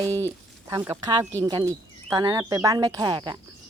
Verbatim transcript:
ทำกับข้าวกินกันอีกตอนนั้นไปบ้านแม่แขกอ่ะ